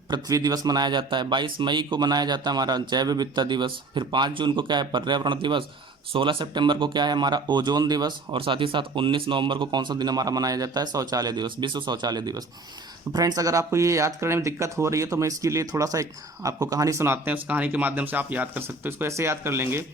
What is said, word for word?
पृथ्वी दिवस मनाया जाता है। बाईस मई को मनाया जाता है हमारा जैव विविधता दिवस। फिर पाँच जून को क्या है, पर्यावरण दिवस। सोलह सितंबर को क्या है हमारा, ओजोन दिवस। और साथ ही साथ उन्नीस नवंबर को कौन सा दिन हमारा मनाया जाता है, शौचालय दिवस, विश्व शौचालय दिवस। तो फ्रेंड्स, अगर आपको ये याद करने में दिक्कत हो रही है तो मैं इसके लिए थोड़ा सा एक आपको कहानी सुनाते हैं, उस कहानी के माध्यम से आप याद कर सकते हो। इसको ऐसे याद कर लेंगे